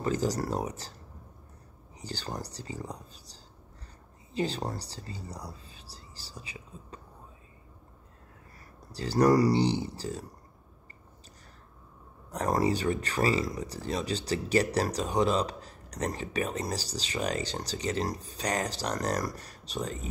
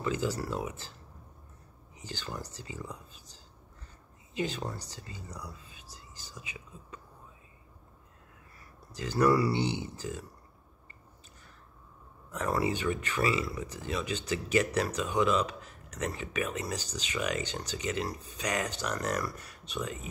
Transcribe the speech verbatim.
But he doesn't know it. He just wants to be loved. He just wants to be loved. He's such a good boy. There's no need to, I don't want to use the word train, but to, you know, just to get them to hood up and then to barely miss the strikes and to get in fast on them so that you